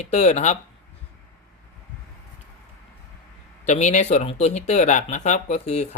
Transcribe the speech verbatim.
ฮีเตอร์นะครับจะมีในส่วนของตัวฮีเตอร์หลักนะครับก็คือ